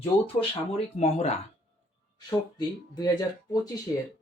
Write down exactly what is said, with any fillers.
যৌথ সামরিক মহড়া শক্তি দুই হাজার পঁচিশের